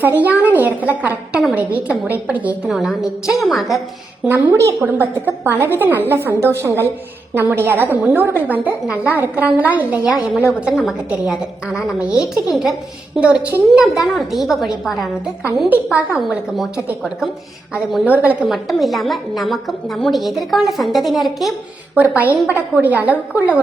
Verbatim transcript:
சரியான நேரத்தில் கரெக்டாக நம்முடைய வீட்டில் முறைப்படி ஏற்றணும்னா நிச்சயமாக நம்முடைய குடும்பத்துக்கு பலவித நல்ல சந்தோஷங்கள், நம்முடைய அதாவது முன்னோர்கள் வந்து நல்லா இருக்கிறாங்களா இல்லையா எமலோகத்தில் நமக்கு தெரியாது. ஆனால் நம்ம ஏற்றுகின்ற இந்த ஒரு சின்னதான ஒரு தீப வழிபாடானது கண்டிப்பாக அவங்களுக்கு மோட்சத்தை கொடுக்கும். அது முன்னோர்களுக்கு மட்டும் இல்லாமல் நமக்கும் நம்முடைய எதிர்கால சந்ததியினருக்கே ஒரு பயன்படக்கூடிய அளவுக்கு உள்ள